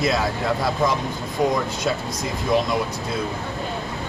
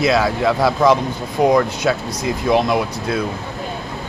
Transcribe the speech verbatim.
Yeah, I've had problems before, just checking to see if you all know what to do.